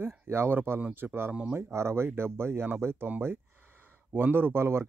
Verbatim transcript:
యాభై రూపాయల నుంచి ప్రారంభమై అరవై డెబ్బై ఎనభై తొంభై వంద రూపాయల వరకు